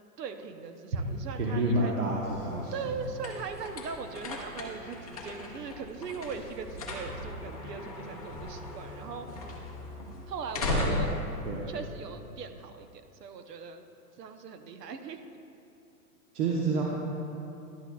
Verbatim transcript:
对平的指向词，虽然他一开始，对对对，虽然他一开始让我觉得他讲话有点太直接，可是可能是因为我也是一个直接的人，所以可能第二次、第三次我就习惯了。然后后来我觉得确实有变好一点，所以我觉得智商是很厉害。其实智商。